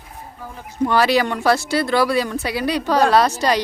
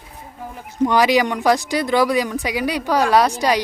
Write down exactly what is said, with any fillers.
Mariamman first, Draupadi Amman second, இப்போ last